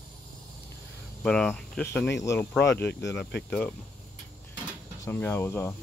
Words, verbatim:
But uh, just a neat little project that I picked up. Some guy was uh,